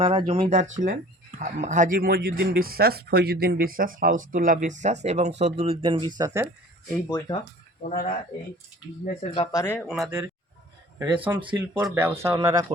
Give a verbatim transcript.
তারা জমিদার ছিলেন হাজী মইজুদ্দিন বিশ্বাস, ফৈজুদ্দিন বিশ্বাস, হাউসতুল্লাহ বিশ্বাস এবং সদরুদ্দিন বিশ্বাসের এই বৈঠক। ওনারা এই বিজনেসের ব্যাপারে ওনাদের রেশম শিল্পর ব্যবসা ওনারা